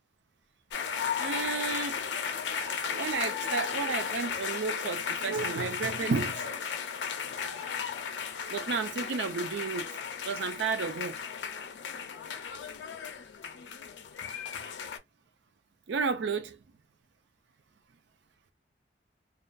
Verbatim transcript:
Mm, when I sta- when I went on low cost the first time, I preferred it. But now I'm thinking of redoing it because I'm tired of home. You wanna upload?